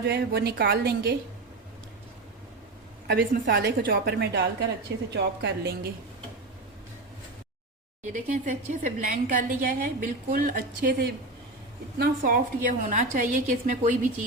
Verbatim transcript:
जो है वो निकाल लेंगे। अब इस मसाले को चॉपर में डालकर अच्छे से चॉप कर लेंगे। ये देखें, इसे अच्छे से ब्लेंड कर लिया है। बिल्कुल अच्छे से इतना सॉफ्ट ये होना चाहिए कि इसमें कोई भी चीज़